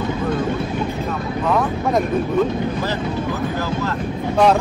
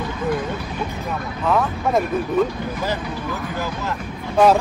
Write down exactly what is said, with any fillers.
Bukti kamu. Hah? Mana di Gunung? Banyak bukti kamu.